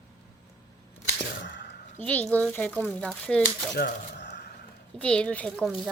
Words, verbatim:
자. 이제 이거도 될 겁니다. 슬쩍. 자. 이제 얘도 될 겁니다.